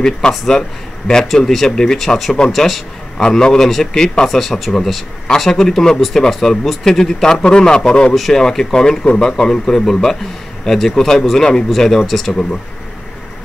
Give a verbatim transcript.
Debit পাঁচ হাজার, VAT চলতি হিসাব ডেবিট সাতশো পঞ্চাশ, আর নগদান হিসাব ক্রেডিট পাঁচ হাজার সাতশো পঞ্চাশ। আশা করি তোমরা বুঝতে পারছো। আর বুঝতে যদি তারপরেও না পারো অবশ্যই আমাকে কমেন্ট করবা, কমেন্ট করে বলবা যে কোথায় বুঝো না, আমি বুঝাই দেওয়ার চেষ্টা করব।